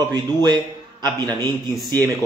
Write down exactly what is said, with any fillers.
proprio i due abbinamenti insieme